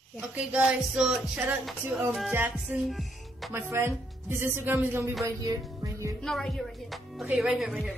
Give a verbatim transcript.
Yeah. Okay guys, so shout out to um Jackson, my friend. His Instagram is gonna be right here, right here. No, right here, right here. Okay, right here, right here.